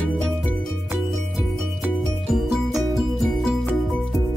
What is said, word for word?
(no speech)